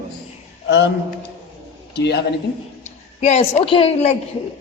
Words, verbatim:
Um, do you have anything? Yes, okay, like